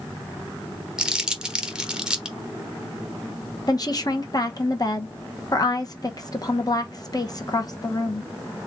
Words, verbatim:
Then she shrank back in the bed, her eyes fixed upon the black space across the room.